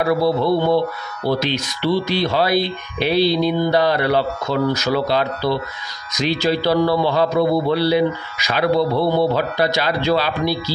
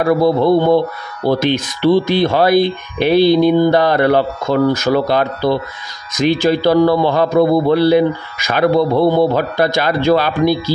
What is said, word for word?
সার্বভৌম অতি স্তুতি হয় এই নিন্দার লক্ষণ শ্লোকার্থ। শ্রী চৈতন্য মহাপ্রভু বললেন, সার্বভৌম ভট্টাচার্য, আপনি কি